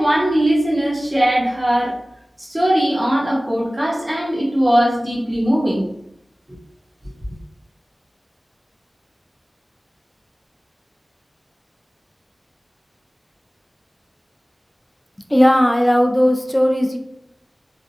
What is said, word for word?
One listener shared her story on a podcast and it was deeply moving. Yeah, I love those stories